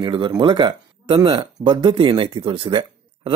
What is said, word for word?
ನೀಡುವುದರ ಮೂಲಕ ತನ್ನ ಬದ್ಧತೆಯನ್ನು ಎತ್ತಿ ತೋರಿಸಿದೆ.